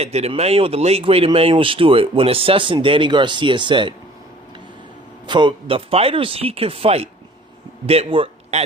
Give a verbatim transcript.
That Emmanuel, the late great Emmanuel Stewart, when assessing Danny Garcia, said, for the fighters he could fight that were